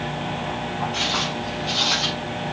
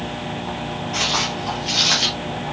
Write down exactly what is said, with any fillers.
(no speech)